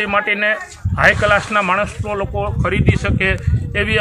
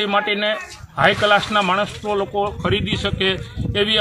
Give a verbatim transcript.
એ માટેને high ક્લાસના માણસો લોકો ખરીદી શકે એવી